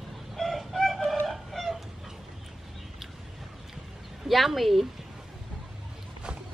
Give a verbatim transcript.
Yummy.